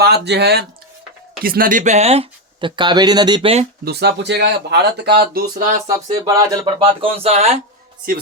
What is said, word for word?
बात जो है किस नदी पे है, तो कावेरी नदी पे। दूसरा पूछेगा भारत का दूसरा सबसे बड़ा जलप्रपात कौन सा है,